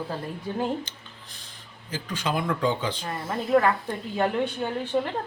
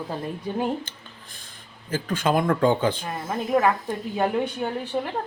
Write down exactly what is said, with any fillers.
তাহলে এই জন্যই একটু সামান্য টক আছে। হ্যাঁ মানে এগুলো রাখতে একটু ইয়েলোইশ ইয়েলোইশ হলে না